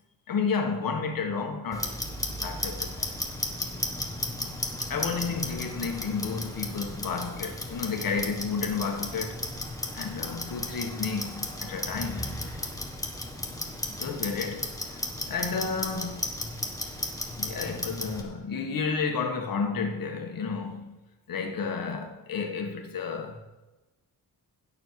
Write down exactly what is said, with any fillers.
I mean, yeah, one meter long, not massive. I've only seen cricket snakes in those people's baskets. You know, they carry this wooden basket and uh, two, three snakes at a time. Those were it. And uh, yeah, it was. Uh, you, you really got me haunted there. You know, like uh, i- if it's a